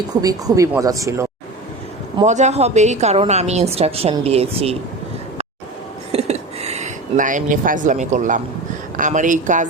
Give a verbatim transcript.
খুবই খুবই মজা ছিল। মজা হবেই, কারণ আমি ইনস্ট্রাকশন দিয়েছি। না, এমনি ফাজলামি করলাম। আমার এই কাজ